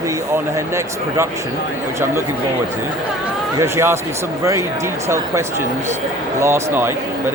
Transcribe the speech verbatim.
On her next production, which I'm looking forward to, because she asked me some very detailed questions last night, but